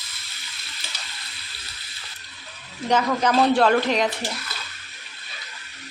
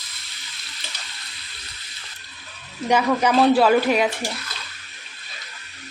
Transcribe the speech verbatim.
দেখো কেমন জল উঠে গেছে।